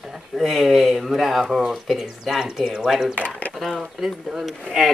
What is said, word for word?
muraho perezidante wa ruda. Muraho perezida wa ruda.